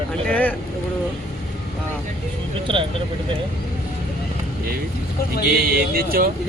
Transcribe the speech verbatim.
అంటే ఇప్పుడు చూపించరా ఎక్కడ పెడితే ఏమి ఏం తెచ్చావు